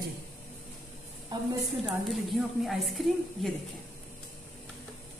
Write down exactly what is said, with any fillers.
जी अब मैं इसमें डालने लगी हूँ अपनी आइसक्रीम। ये देखें